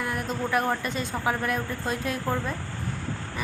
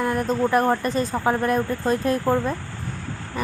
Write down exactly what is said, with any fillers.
নাহলে তো গোটা ঘরটা সেই সকালবেলায় উঠে থই থই করবে।